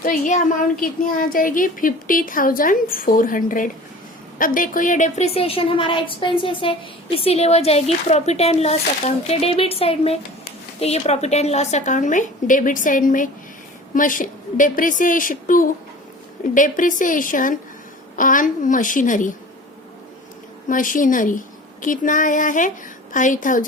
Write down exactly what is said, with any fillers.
तो ये अमाउंट कितनी आ जाएगी, फिफ्टी थाउजेंड फोर हंड्रेड। अब देखो ये डेप्रिसिएशन हमारा एक्सपेंसेस है, इसीलिए वो जाएगी प्रॉफिट एंड लॉस अकाउंट के डेबिट साइड में। तो ये प्रॉफिट एंड लॉस अकाउंट में डेबिट साइड में machine depreciation to depreciation on machinery machinery कितना आया है, फाइव थाउजेंड